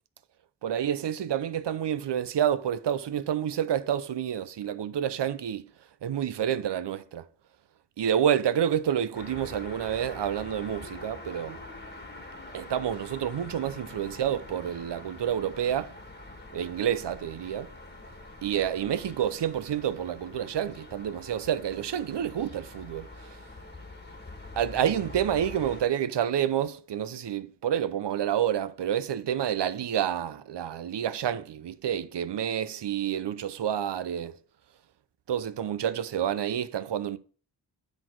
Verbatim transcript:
Por ahí es eso y también que están muy influenciados por Estados Unidos, están muy cerca de Estados Unidos y la cultura yankee es muy diferente a la nuestra. Y de vuelta, creo que esto lo discutimos alguna vez hablando de música, pero estamos nosotros mucho más influenciados por la cultura europea, e inglesa te diría, y, eh, y México cien por ciento por la cultura yankee, están demasiado cerca. Y a los yankees no les gusta el fútbol. Ha- Hay un tema ahí que me gustaría que charlemos, que no sé si por ahí lo podemos hablar ahora, pero es el tema de la liga, la liga yankee, ¿viste? Y que Messi, el Lucho Suárez, todos estos muchachos se van ahí, están jugando un